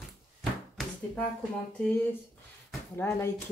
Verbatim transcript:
N'hésitez pas à commenter, voilà, à liker.